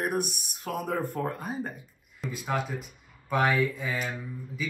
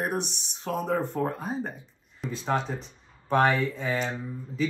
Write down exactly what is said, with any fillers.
latest founder for I N D E C. We started by um,